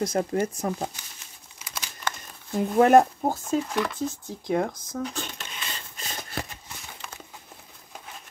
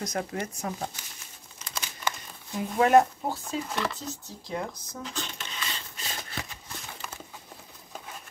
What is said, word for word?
que ça peut être sympa. Donc voilà pour ces petits stickers.